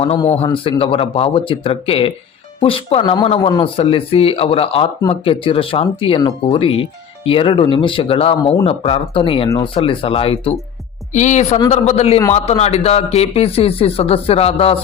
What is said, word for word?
ಮನಮೋಹನ್ ಸಿಂಗ್ ಅವರ ಭಾವಚಿತ್ರಕ್ಕೆ ಪುಷ್ಪ ನಮನವನ್ನು ಸಲ್ಲಿಸಿ ಅವರ ಆತ್ಮಕ್ಕೆ ಚಿರಶಾಂತಿಯನ್ನು ಕೋರಿ ಎರಡು ನಿಮಿಷಗಳ ಮೌನ ಪ್ರಾರ್ಥನೆಯನ್ನು ಸಲ್ಲಿಸಲಾಯಿತು. ಈ ಸಂದರ್ಭದಲ್ಲಿ ಮಾತನಾಡಿದ ಕೆಪಿಸಿಸಿ ಸದಸ್ಯರಾದ